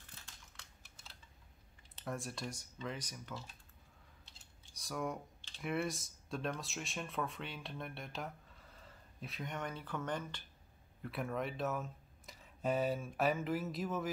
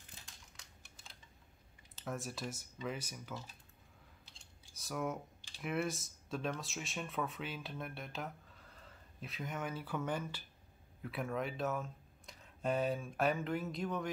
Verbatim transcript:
as it is very simple. So here is the demonstration for free internet data. If you have any comment, you can write down. And I am doing giveaway